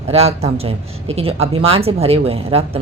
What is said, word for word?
रक्त हम चाहिए, लेकिन जो अभिमान से भरे हुए हैं, रक्त